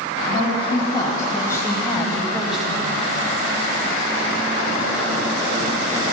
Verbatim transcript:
But he thought that she had reproached him.